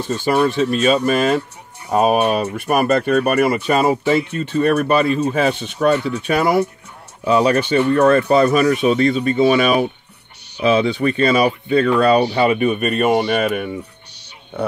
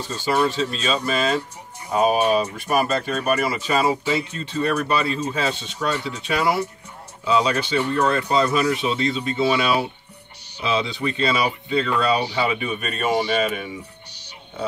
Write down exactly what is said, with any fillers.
concerns, hit me up, man. I'll uh, respond back to everybody on the channel. Thank you to everybody who has subscribed to the channel. Uh, like I said, we are at five hundred, so these will be going out uh, this weekend. I'll figure out how to do a video on that and